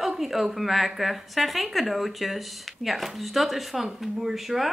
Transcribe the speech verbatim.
Ook niet openmaken. Het zijn geen cadeautjes. Ja, dus dat is van Bourjois.